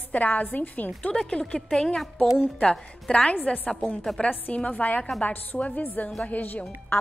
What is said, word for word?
traz, enfim, tudo aquilo que tem a ponta, traz essa ponta para cima, vai acabar suavizando a região